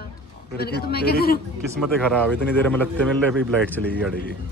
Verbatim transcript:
तो मैं क्या करूं? किस्मत खराब, इतनी देर में लत्ते मिल रहे, फिर लाइट चली गई गाड़ी की।